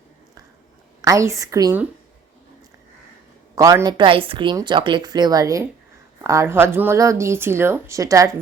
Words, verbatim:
ice cream, Cornetto ice cream chocolate ফ্লেভারের, আর হজমোলাও দিয়েছিল, সেটার